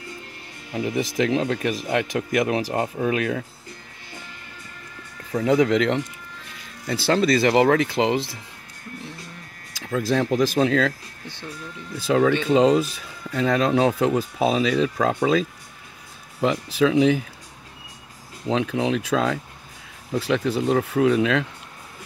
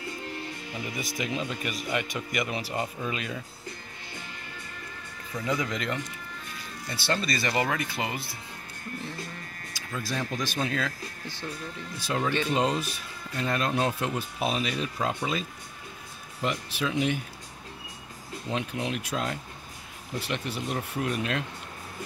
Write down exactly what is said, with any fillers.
under this stigma because I took the other ones off earlier for another video. And some of these have already closed. Yeah. For example, this one here, it's already, it's already closed, and I don't know if it was pollinated properly, but certainly one can only try. Looks like there's a little fruit in there.